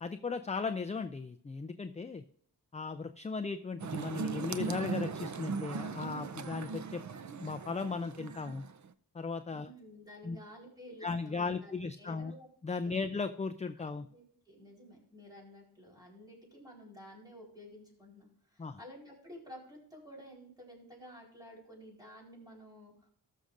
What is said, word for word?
అది కూడా చాలా నిజమండి. ఎందుకంటే, ఆ వృక్షం అనేటువంటిది మనల్ని ఎన్ని విధాలుగా రక్షిస్తుందంటే, ఆహ్, దానికొచ్చే మా ఫలం మనం తింటాము. తర్వాత హ్మ్. దాని హ్మ్. గాలి దాని పీలుస్తాము. గాలి దాని పీలుస్తాము. నీడలో దాని నీడలో కూర్చుంటాము. అన్నిటికి నిజమే. మీరన్నట్లు అన్నిటికి మనం దాన్నే ఉపయోగించుకుంటున్నాం. ఆ! అలాంటప్పుడు ఈ ప్రకృతితో కూడా ఇంత వింతగా ఆటలాడుకొని దాన్ని మనం